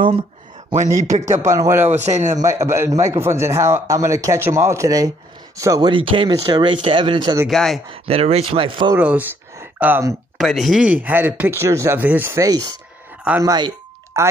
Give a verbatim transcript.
room when he picked up on what I was saying in the, mic about the microphones and how I'm going to catch them all today. So what he came is to erase the evidence of the guy that erased my photos. Um, but he had pictures of his face on my